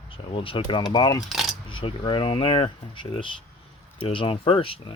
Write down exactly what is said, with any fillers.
So we'll just hook it on the bottom. Just hook it right on there. Actually, this goes on first. And then